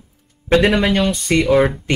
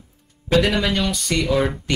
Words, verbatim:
Pwede naman yung C or T.